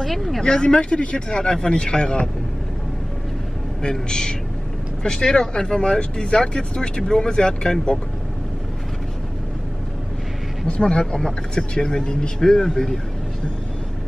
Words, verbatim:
Hingemacht. Ja, sie möchte dich jetzt halt einfach nicht heiraten. Mensch. Versteh doch einfach mal. Die sagt jetzt durch die Blume, sie hat keinen Bock. Muss man halt auch mal akzeptieren, wenn die nicht will, dann will die halt nicht. Ne?